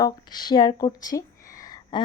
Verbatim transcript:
Share করছি।